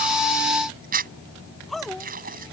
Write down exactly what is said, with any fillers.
(no speech)